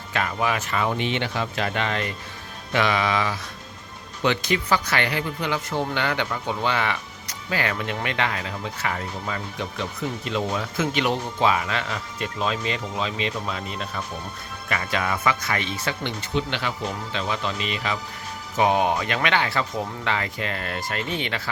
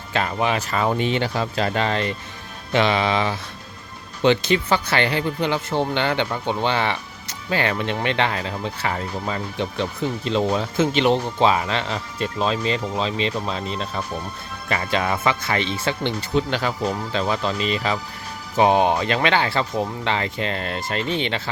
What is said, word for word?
กะว่าเช้านี้นะครับจะได้เปิดคลิปฟักไข่ให้เพื่อนๆรับชมนะแต่ปรากฏว่าแม่มันยังไม่ได้นะครับมันขาดอีกประมาณเกือบเกือบครึ่งกิโลนะครึ่งกิโลกว่านะอ่ะเจ็ดร้อยเมตรหกร้อยเมตรประมาณนี้นะครับผมกะจะฟักไข่อีกสักหนึ่งชุดนะครับผมแต่ว่าตอนนี้ครับก็ยังไม่ได้ครับผมได้แค่ใช้นี่นะครับ